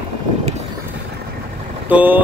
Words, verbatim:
तो